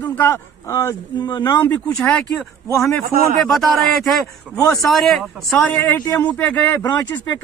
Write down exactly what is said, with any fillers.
उनका नाम भी कुछ है कि वो हमें फोन पे बता रहे थे। वो सारे सारे एटीएम पे गए, ब्रांचेस पे